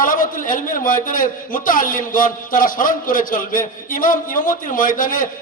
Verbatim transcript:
তালাবাতুল ইলমের ময়দানে মুতাআল্লিমগণ তারা স্মরণ করে চলবে। ইমাম ইমামতির ময়দানে